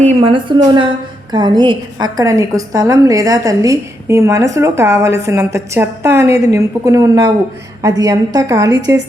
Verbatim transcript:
నీ మనసులోనా? కానీ అక్కడ నీకు స్థలం లేదా తల్లి? నీ మనసులో కావలసినంత చెత్త అనేది నింపుకుని ఉన్నావు. అది ఎంత ఖాళీ చేస్తే